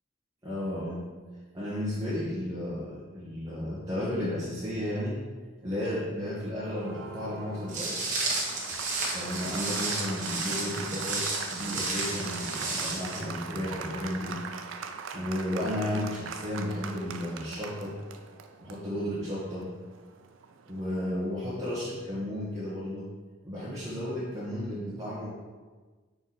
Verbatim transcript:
اه، انا بالنسبه لي ال- التوابل الاساسيه يعني اللي هي اللي هي في الاغلب بحطها على معظم الاكل. يعني عندك مثلا في البيت البطاطس دي اساسيه مع الفراخ والحاجات دي. وانا يعني شخصيا بحب ال- الشطه، بحط بودره شطه و- وبحط رشه كمون كده برضه. ما بحبش ازود الكمون لان طعمه